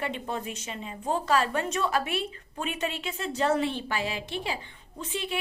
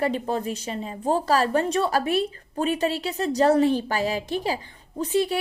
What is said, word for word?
का डिपोजिशन है, वो कार्बन जो अभी पूरी तरीके से जल नहीं पाया है, ठीक है, उसी के